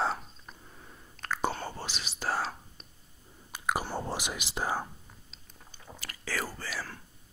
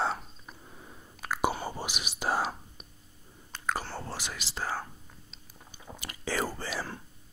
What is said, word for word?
como você está? Como você está? Eu bem.